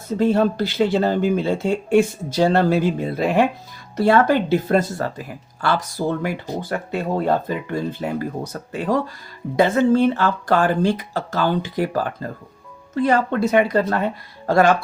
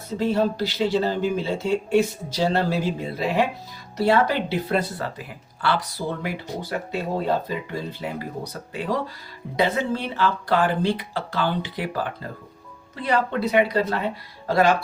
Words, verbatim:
भी हम पिछले जन्म में भी मिले थे, इस जन्म में भी मिल रहे हैं, तो यहाँ पे डिफरेंसेस आते हैं। आप सोलमेट हो सकते हो या फिर ट्विन फ्लेम भी हो सकते हो, डजंट मीन आप कार्मिक अकाउंट के पार्टनर हो। तो ये आपको डिसाइड करना है। अगर आप